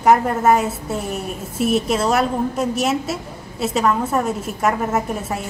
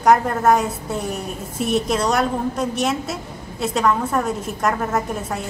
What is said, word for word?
¿verdad? Este, si quedó algún pendiente, este, vamos a verificar, ¿verdad? Que les haya